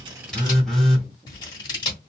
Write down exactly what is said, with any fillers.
(no speech)